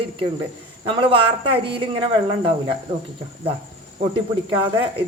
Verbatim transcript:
ഇരിക്കുന്നുണ്ട്. നമ്മൾ വാർത്ത അരിയിൽ ഇങ്ങനെ വെള്ളം ഉണ്ടാവില്ല, നോക്കിക്കോ, ഇതാ ഒട്ടിപ്പിടിക്കാതെ